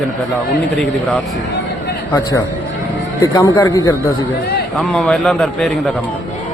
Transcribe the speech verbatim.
ਦਿਨ ਪਹਿਲਾਂ ਉੱਨੀ ਤਰੀਕ ਦੀ ਬਰਾਤ ਸੀ। ਅੱਛਾ, ਤੇ ਕੰਮ ਕਰ ਕੀ ਕਰਦਾ ਸੀਗਾ? ਕੰਮ ਮੋਬਾਈਲਾਂ ਦਾ ਰਿਪੇਅਰਿੰਗ ਦਾ ਕੰਮ ਕਰਦਾ।